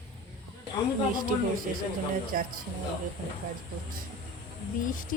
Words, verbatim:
বৃষ্টি পড়ছে, সেজন্য যাচ্ছি না, ওখানে কাজ করছি। বৃষ্টি